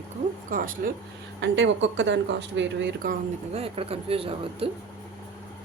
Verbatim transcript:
కాస్ట్లు అంటే ఒక్కొక్క దాని కాస్ట్ వేరు వేరుగా ఉంది కదా, ఎక్కడ కన్ఫ్యూజ్ అవ్వద్దు.